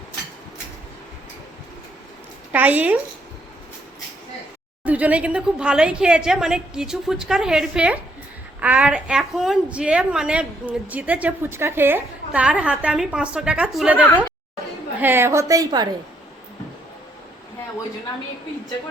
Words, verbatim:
Time দুজনেই কিন্তু খুব ভালোই খেয়েছে, মানে কিছু ফুচকার হেরফের। আর এখন যে মানে জিতেছে ফুচকা খেয়ে তার হাতে আমি পাঁচশো টাকা তুলে দেবো। হ্যাঁ হতেই পারে, হ্যাঁ ওই জন্য আমি একটু ইচ্ছা